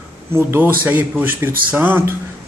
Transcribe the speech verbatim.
mudou-se aí para o Espírito Santo,